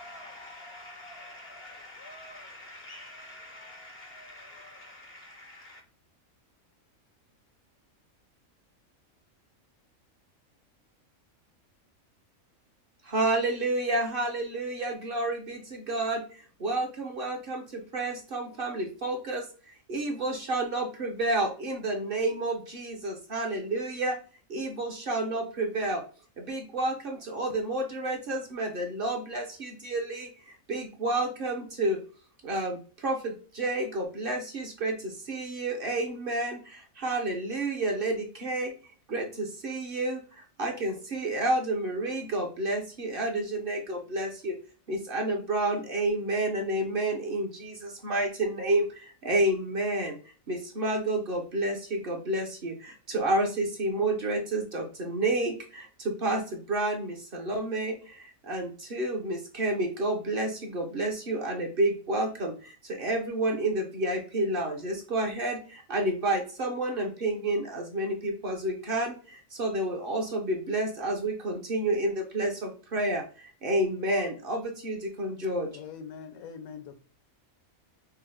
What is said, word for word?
Hallelujah, hallelujah, glory be to God. Welcome, welcome to Prayer Storm Family Focus. Evil shall not prevail in the name of Jesus. Hallelujah, evil shall not prevail. A big welcome to all the moderators. May the Lord bless you dearly. Big welcome to uh, Prophet Jay. God bless you. It's great to see you. Amen. Hallelujah. Lady K, great to see you. I can see Elder Marie, God bless you. Elder Jeanette, God bless you. Miss Anna Brown, amen and amen in Jesus' mighty name, amen. Miss Margot, God bless you, God bless you. To R C C moderators, Doctor Nick, to Pastor Brad, Miss Salome, and to Miss Kemi, God bless you, God bless you, and a big welcome to everyone in the V I P lounge. Let's go ahead and invite someone and ping in as many people as we can, so they will also be blessed as we continue in the place of prayer. Amen. Over to you, Deacon George. Amen. Amen.